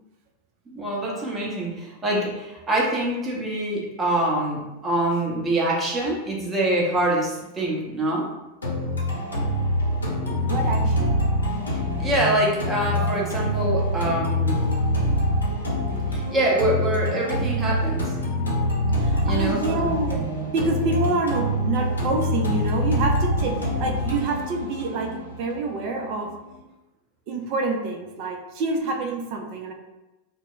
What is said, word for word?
Well, that's amazing. Like, I think to be um on the action, it's the hardest thing, no? What action? Yeah, like uh, for example, um, yeah, where, where everything happens, you Uh, know. yeah, because people are not, not posing, you know. You have to take, like, you have to be, like, very aware of important things. Like, here's happening something, and